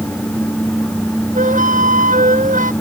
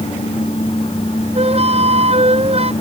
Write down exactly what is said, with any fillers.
(no speech)